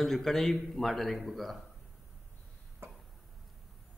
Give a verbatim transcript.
Look at a modeling book.